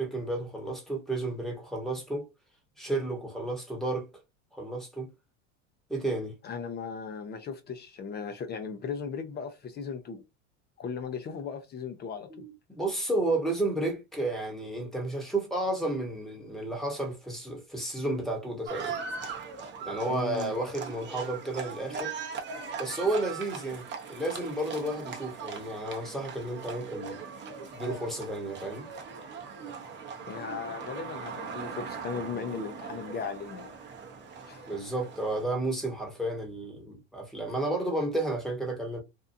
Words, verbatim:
بريكنج باد وخلصته، بريزون بريك وخلصته، شيرلوك وخلصته، دارك وخلصته. ايه تاني؟ انا ما ما شفتش ما شو يعني بريزون بريك بقى في سيزون اتنين، كل ما اجي اشوفه بقى في سيزون اتنين على طول. بص، هو بريزون بريك يعني انت مش هتشوف اعظم من من من اللي حصل في الس- في السيزون بتاع تو ده تقريبا. يعني هو امم واخد منحدر كده للاخر، بس هو لذيذ يعني. لازم برضه الواحد يشوفه يعني. انا انصحك ان انت ممكن تديله فرصة تانية، فاهم؟ انا غالبا هديله فرصه تانية بما ان الامتحانات جايه علينا يعني. بالظبط، هو ده موسم حرفيا الافلام. ما انا برضه بمتحن عشان كده كلمت.